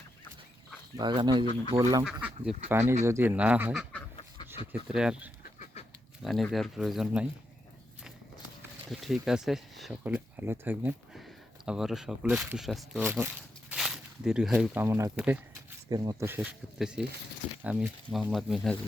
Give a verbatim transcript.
বাগানে বললাম যে পানি যদি না হয় সেক্ষেত্রে আর পানি দেওয়ার প্রয়োজন নাই। তো ঠিক আছে, সকলে ভালো থাকবেন। আবারও সকলের সুস্বাস্থ্য দীর্ঘায়ু কামনা করে আজকের মতো শেষ করতেছি। আমি মোহাম্মদ মিনহাজ।